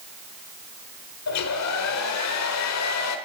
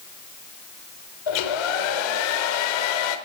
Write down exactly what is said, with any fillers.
(no speech)